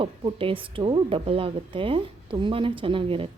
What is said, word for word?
Pappu taste double ಆಗುತ್ತೆ, ತುಂಬಾ ಚೆನ್ನಾಗಿರುತ್ತೆ.